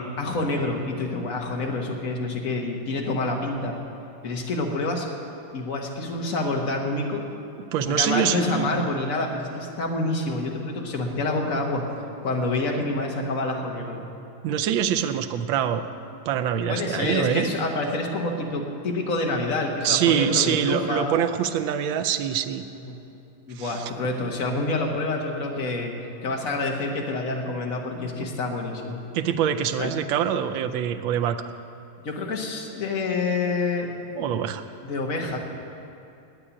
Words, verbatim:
ajo negro. Y tú dices, bueno, ajo negro, eso que es, no sé qué, tiene toda mala pinta. Pero es que lo pruebas y buah, es que es un sabor tan único. Pues no sé yo si... no es amargo ni nada, pero es que está buenísimo. Yo te prometo que se me hacía la boca agua cuando veía que mi madre sacaba el ajo negro. No sé yo si eso lo hemos comprado para Navidad. Pues este sí, año, es ¿eh? que es, al parecer es como tipo, típico de Navidad. Sí, sí, lo, lo ponen justo en Navidad, sí, sí. Y buah, te prometo, si algún día lo pruebas, yo creo que, que vas a agradecer que te lo hayan recomendado porque es que está buenísimo. ¿Qué tipo de queso es? ¿De cabra o de, o de, o de vaca? Yo creo que es de... o de oveja. De oveja.